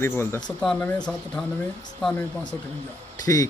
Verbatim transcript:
ਦੀ ਬੋਲਦਾ ਸਤਾਨਵੇਂ ਸੱਤ ਅਠਾਨਵੇਂ ਸਤਾਨਵੇਂ ਪੰਜ ਸੌ ਅਠਵੰਜਾ। ਠੀਕ।